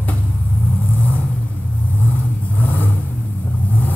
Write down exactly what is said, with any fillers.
(no speech)